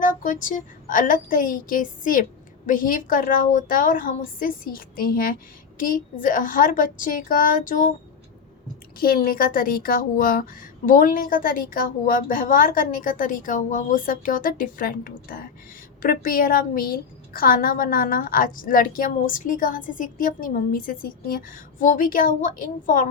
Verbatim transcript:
ना कुछ अलग तरीके से बिहेव कर रहा होता है और हम उससे सीखते हैं कि हर बच्चे का जो खेलने का तरीका हुआ, बोलने का तरीका हुआ, व्यवहार करने का तरीका हुआ, वो सब क्या होता है, डिफरेंट होता है। प्रिपेयर अ मील, खाना बनाना आज लड़कियां मोस्टली कहाँ से सीखती हैं, अपनी मम्मी से सीखती हैं। वो भी क्या हुआ, इनफॉर्मल